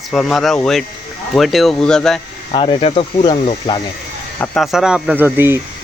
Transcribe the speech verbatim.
ট্রান্সফরমারের ওয়েট ওয়েটেও বোঝা যায়, আর এটা তো পুরান লোক লাগে। আর তাছাড়া আপনি যদি